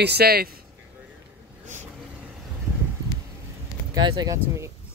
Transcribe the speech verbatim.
Be safe. Guys, I got to meet